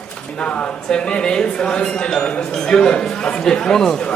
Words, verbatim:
நான் சென்னை ரயில்ஸ் யூனிவர்சிட்டியில் வந்து ஃபிசியோதெரபிஸ்ட்